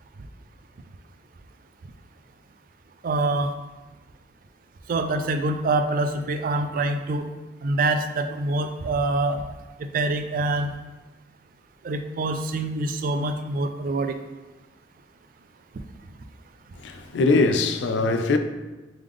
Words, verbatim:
Uh, so that's a good uh, philosophy. I'm trying to embrace that more. Uh, repairing and reposing is so much more rewarding. It is. Uh, I feel